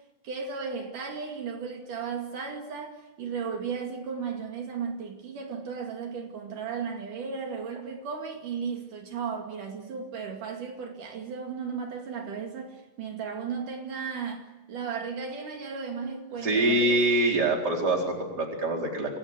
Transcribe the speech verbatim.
queso, vegetales y luego le echaba salsa y revolvía así con mayonesa, mantequilla, con toda la salsa que encontrara en la nevera, revuelve, come y listo, chao. Mira, así súper fácil porque ahí se va uno no matarse la cabeza mientras uno tenga la barriga llena, ya lo demás es cuento. Sí, ya por eso bastante platicamos de que la